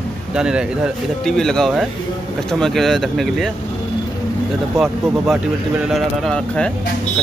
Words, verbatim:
जा नहीं रहे। इधर इधर टीवी लगा हुआ है कस्टमर के देखने के लिए। इधर बहुत टीवी टीवी रखा है।